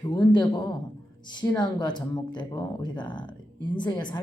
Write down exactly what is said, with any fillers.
교훈되고 신앙과 접목되고 우리가 인생의 삶